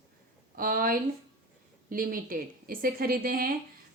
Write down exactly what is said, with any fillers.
oil limited, इसे खरीदे हैं